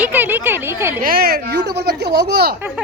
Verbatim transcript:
ಈ ಕೈಲಿ ಈ ಕೈಲಿ ಈ ಕೈಲಿ ಯೂಟ್ಯೂಬ್ ಬಗ್ಗೆ ಹೋಗು.